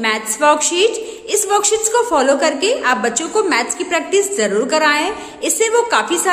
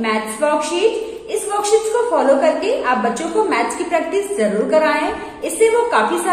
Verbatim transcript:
maths worksheet, इस worksheets को follow करके आप बच्चों को मैथ्स की प्रैक्टिस जरूर कराएं, इससे वो काफी